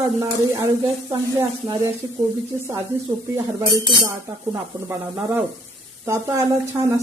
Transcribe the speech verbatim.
काढणारी आरोग्यास चांगली असणारी अशी कोबीची साधी सोपी हरभऱ्याची डाळ टाकून आपण बनवणार आहोत. तर आता याला छान